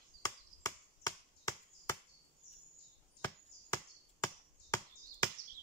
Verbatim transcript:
(no speech)